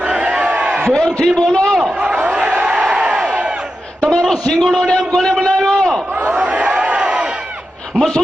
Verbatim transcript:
જોરથી બોલો. તમારો સિંગોડો ડેમ કોને બનાવ્યો?